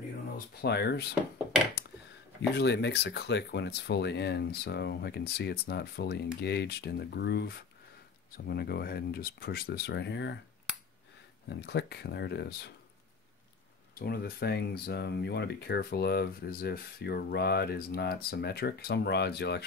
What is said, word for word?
on those pliers. Usually it makes a click when it's fully in, so I can see it's not fully engaged in the groove. So I'm going to go ahead and just push this right here, and click, and there it is. So one of the things um, you want to be careful of is if your rod is not symmetric. Some rods you'll actually